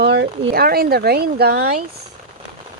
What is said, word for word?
Or we are in the rain, guys.